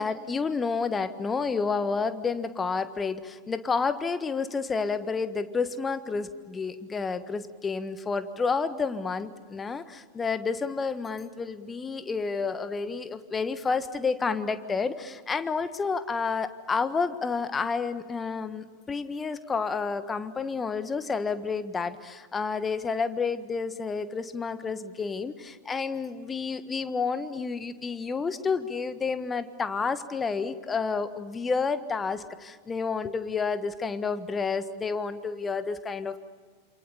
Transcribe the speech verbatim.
that you know that no you have worked in the corporate. The corporate used to celebrate the christmas crisp, ga- ga- crisp game for throughout the month na. The december month will be uh, a very very first they conducted. And also uh, our uh, I um, previous co- uh, company also celebrate that. Uh, they celebrate this uh, christmas crisp game. And we we want you, you we used to give them a task like a weird task. They want to wear this kind of dress, they want to wear this kind of